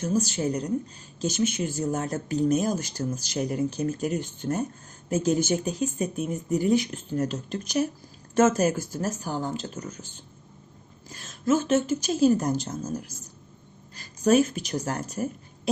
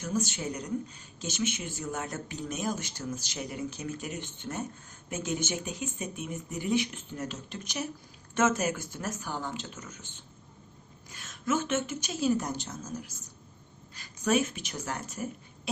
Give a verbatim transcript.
alıştığımız şeylerin, geçmiş yüzyıllarda bilmeye alıştığımız şeylerin kemikleri üstüne ve gelecekte hissettiğimiz diriliş üstüne döktükçe dört ayak üstünde sağlamca dururuz. Ruh döktükçe yeniden canlanırız. Zayıf bir çözelti,